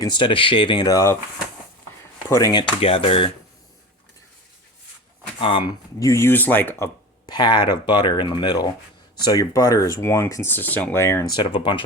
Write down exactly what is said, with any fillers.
instead of shaving it up, putting it together, um, you use like a pad of butter in the middle. So your butter is one consistent layer instead of a bunch of